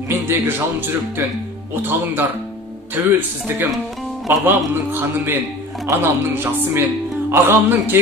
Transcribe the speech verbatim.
Мендегі жалын жүректен от алыңдар. Тәуелсіздігім бабамның қанымен, анамның жасымен, ағамның